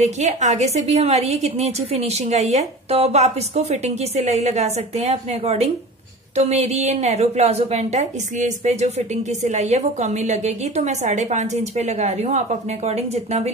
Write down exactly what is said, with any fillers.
देखिए आगे से भी हमारी ये कितनी अच्छी फिनिशिंग आई है। तो अब आप इसको फिटिंग की सिलाई लगा सकते हैं अपने अकॉर्डिंग। तो मेरी ये नैरो प्लाजो पैंट है, इसलिए इस पे जो फिटिंग की सिलाई है वो कम ही लगेगी, तो मैं साढ़े पांच इंच पे लगा रही हूँ। आप अपने अकॉर्डिंग जितना भी